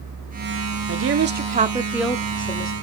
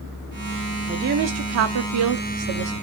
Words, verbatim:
"My dear Mister Copperfield," said Mister